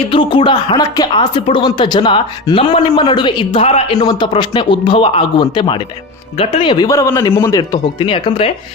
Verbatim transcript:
ಇದ್ರೂ ಕೂಡ ಹಣಕ್ಕೆ ಆಸೆ ಪಡುವಂತ ಜನ ನಮ್ಮ ನಿಮ್ಮ ನಡುವೆ ಇದ್ದಾರಾ ಎನ್ನುವಂತ ಪ್ರಶ್ನೆ ಉದ್ಭವ ಆಗುವಂತೆ ಮಾಡಿದೆ. ಘಟನೆಯ ವಿವರವನ್ನು ನಿಮ್ಮ ಮುಂದೆ ಇಡ್ತಾ ಹೋಗ್ತೀನಿ, ಯಾಕಂದ್ರೆ